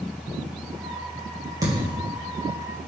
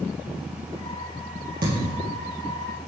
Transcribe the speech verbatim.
(no speech)